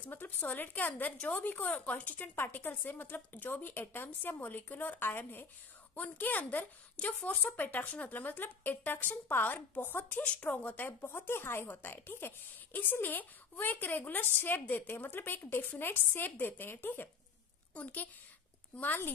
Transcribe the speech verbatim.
मतलब सॉलिड के अंदर जो भी कॉन्स्टिट्यूएंट पार्टिकल्स है, मतलब जो भी एटम्स या मॉलिक्यूल और आयन है, उनके अंदर जो फोर्स ऑफ अट्रैक्शन होता है, मतलब अट्रैक्शन पावर बहुत ही स्ट्रांग होता है, बहुत ही हाई होता है, ठीक है। इसलिए वो एक रेगुलर शेप देते हैं, मतलब एक डेफिनेट शेप देते हैं, ठीक है। उनके मान लीजिए